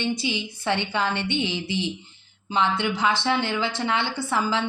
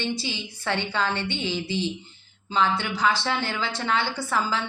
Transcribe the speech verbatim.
నుంచి సరికానిది ఏది? మాతృభాష నిర్వచనాలకు సంబంధించి